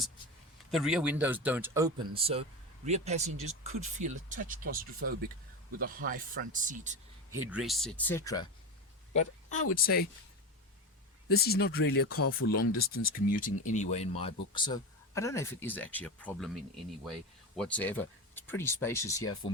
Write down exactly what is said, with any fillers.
the rear windows don't open, so rear passengers could feel a touch claustrophobic with a high front seat, headrests, et cetera. But I would say this is not really a car for long-distance commuting anyway in my book, so I don't know if it is actually a problem in any way whatsoever. It's pretty spacious here for